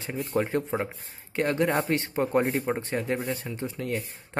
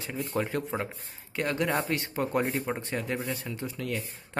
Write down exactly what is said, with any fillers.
with quality of product कि अगर आप इस क्वालिटी प्रोडक्ट से हंड्रेड परसेंट संतुष्ट नहीं है तो